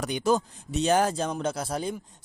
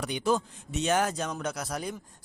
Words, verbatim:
seperti itu. Dia Jamak Mudzakkar Salim